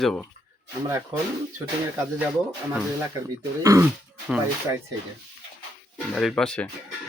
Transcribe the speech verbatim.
যাব আমরা এখন শুটিং এর কাজে যাব আমাদের এলাকার ভিতরে বাড়ির সাইড সাইডে বাড়ির পাশে